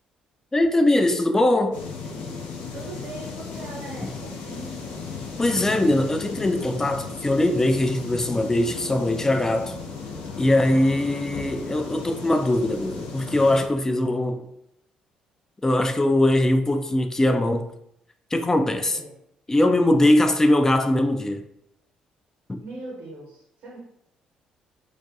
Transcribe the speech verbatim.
Ei, Tamires, tudo bom? Tudo bem, e você, Alex? Pois é, menina, eu tô entrando em contato porque eu lembrei que a gente conversou uma vez que sua mãe tinha gato. E aí eu, eu tô com uma dúvida, menina, porque eu acho que eu fiz o. Eu acho que eu errei um pouquinho aqui a mão. O que acontece? Eu me mudei e castrei meu gato no mesmo dia. Meu Deus. Você-